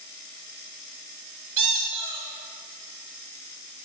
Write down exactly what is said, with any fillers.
(no speech)